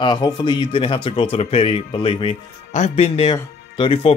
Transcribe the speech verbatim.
Uh, hopefully you didn't have to go to the pity. Believe me, I've been there. thirty-four